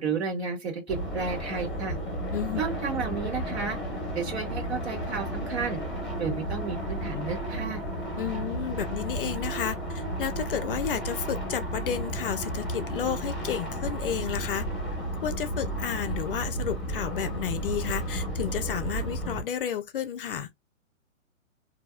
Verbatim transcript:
หรือรายงานเศรษฐกิจแปลไทยค่ะอืช่องมทางเหล่านี้นะคะจะช่วยให้เข้าใจข่าวสำคัญโดยไม่ต้องมีพื้นฐานลึกค่ะ อืมแบบนี้นี่เองนะคะแล้วถ้าเกิดว่าอยากจะฝึกจับประเด็นข่าวเศรษฐกิจโลกให้เก่งขึ้นเองล่ะคะควรจะฝึกอ่านหรือว่าสรุปข่าวแบบไหนดีคะถึงจะสามารถวิเคราะห์ได้เร็วขึ้นค่ะ